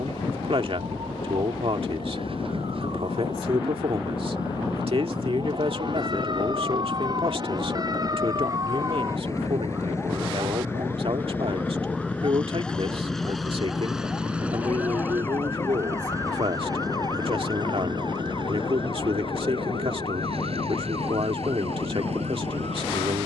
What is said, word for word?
Pleasure to all parties, and profit through performance. It is the universal method of all sorts of impostors to adopt new means of fooling people when their old ones are exposed. We will take this, make the seeking, and we will reward you all first, addressing the none, in accordance with the Kosekin custom, which requires women to take the precedence in the